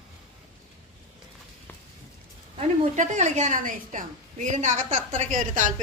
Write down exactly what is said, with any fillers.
അവന് മുറ്റത്ത് കളിക്കാനാണ് ഇഷ്ടം. വീടിൻ്റെ അകത്ത് അത്രയ്ക്ക് ഒരു താല്പര്യം